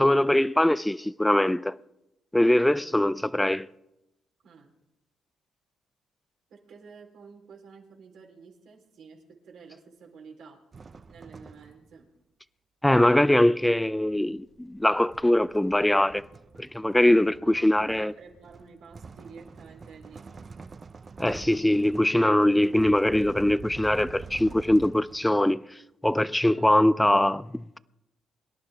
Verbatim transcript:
Meno per il pane sì, sicuramente. Per il resto non saprei. Mm. Perché se comunque sono i fornitori gli stessi, mi aspetterei la stessa qualità nelle mie mense. Eh, magari anche la cottura può variare, perché magari dover cucinare. Preparano i pasti direttamente lì. Eh sì, sì, li cucinano lì, quindi magari doverne cucinare per cinquecento porzioni o per cinquanta,